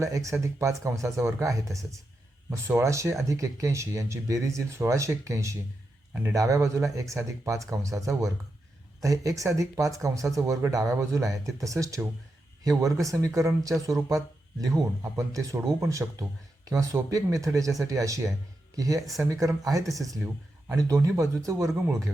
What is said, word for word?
X अधिक पाच कंसाचा वर्ग आहे तसंच. मग सोळाशे अधिक एक्क्याऐंशी यांची बेरीज येईल सोळाशे एक्क्याऐंशी आणि डाव्या बाजूला एक्स अधिक पाच कंसाचा वर्ग. तर हे एक्स अधिक पाच कंसाचं वर्ग डाव्या बाजूला आहे ते तसंच ठेवू. हे वर्ग समीकरणच्या स्वरूपात लिहून आपण ते सोडवू पण शकतो किंवा सोपी एक मेथड याच्यासाठी अशी आहे की हे समीकरण आहे तसेच लिहू आणि दोन्ही बाजूचं वर्गमूळ घेऊ.